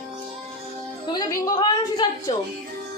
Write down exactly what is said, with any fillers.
তুমি তো বিঙ্গো খাওয়ানো শিখাচ্ছ।